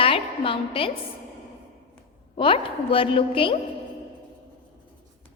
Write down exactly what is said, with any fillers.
at mountains, what? Were looking